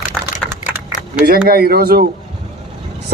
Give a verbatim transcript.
నిజంగా ఈరోజు